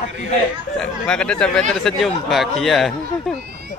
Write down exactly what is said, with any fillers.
Makanya sampai tersenyum bahagia.